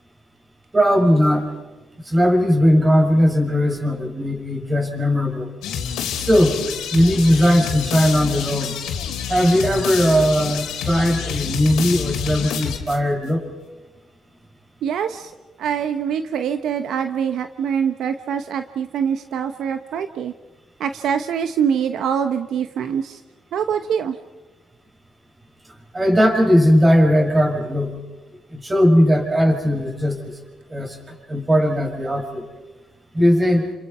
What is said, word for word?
Probably not. Celebrities bring confidence and charisma that make a dress memorable. Still, unique designs can shine on their own. Have you ever uh, tried a movie or celebrity-inspired look? Yes, I recreated Audrey Hepburn breakfast at Tiffany style for a party. Accessories made all the difference. How about you? I adapted his entire red carpet look. It showed me that attitude is just as, as important as the outfit. Do you think